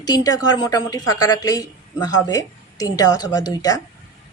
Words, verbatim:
তিনটা ঘর মোটামুটি ফাঁকা রাখলেই হবে, তিনটা অথবা দুইটা।